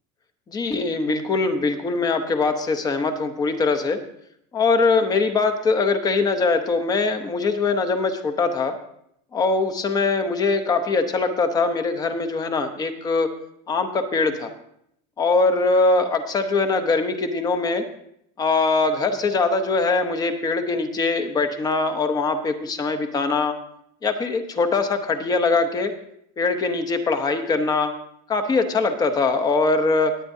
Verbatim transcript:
जी, बिल्कुल, बिल्कुल, मैं आपके बात से सहमत हूँ पूरी तरह से और मेरी बात अगर कही ना जाए तो मैं मुझे जो है ना जब मैं छोटा था और उस समय मुझे काफ़ी अच्छा लगता था, मेरे घर में जो है ना एक आम का पेड़ था और अक्सर जो है ना गर्मी के दिनों में अ, घर से ज़्यादा जो है मुझे पेड़ के नीचे बैठना और वहाँ पे कुछ समय बिताना या फिर एक छोटा-सा खटिया लगा के पेड़ के नीचे पढ़ाई करना काफ़ी अच्छा लगता था और